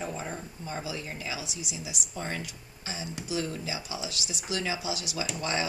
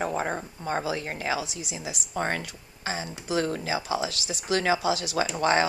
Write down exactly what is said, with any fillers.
water marble your nails using this orange and blue nail polish. This blue nail polish is Wet n Wild.